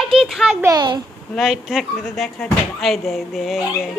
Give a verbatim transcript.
লাইটই থাকবে, লাইট থাকলে তো দেখা যায়। এই দেখ দেখ দেখ